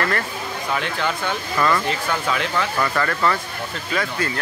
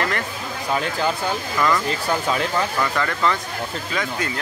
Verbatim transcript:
में साढ़े चार साल, हाँ एक साल साढ़े पाँच, हाँ साढ़े पाँच और फिर प्लस तीन